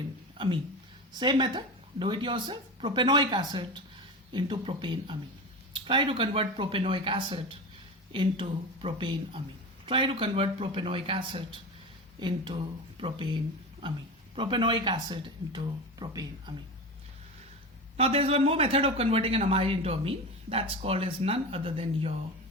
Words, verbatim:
amine. Same method, do it yourself. Propanoic acid into propane amine. Try to convert propanoic acid into propane amine. Try to convert propanoic acid into propane amine. Propanoic acid into propane amine. Now there is one more method of converting an amide into amine. That's called as none other than your